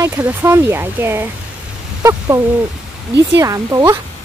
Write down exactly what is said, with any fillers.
California 嘅北部以至南部啊。